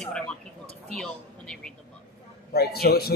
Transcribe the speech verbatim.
what I want people to feel when they read the book. Right. So, so